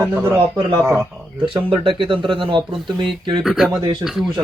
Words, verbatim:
जर वापरला आपण तर शंभर टक्के तंत्रज्ञान वापरून तुम्ही केळी पिकामध्ये यशस्वी होऊ शकता.